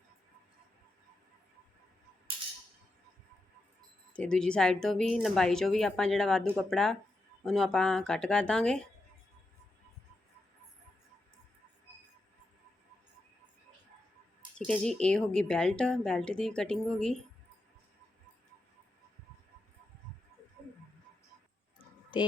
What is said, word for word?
ਤੇ ਦੂਜੀ ਸਾਈਡ ਤੋਂ ਵੀ ਲੰਬਾਈ ਚੋਂ ਵੀ ਆਪਾਂ ਜਿਹੜਾ ਵਾਧੂ ਕੱਪੜਾ ਉਹਨੂੰ ਆਪਾਂ ਕੱਟ ਕਰ ਦਾਂਗੇ। ਠੀਕ ਹੈ ਜੀ, ਇਹ ਹੋ ਗਈ ਬੈਲਟ, ਬੈਲਟ ਦੀ ਕਟਿੰਗ ਹੋ ਗਈ। ਤੇ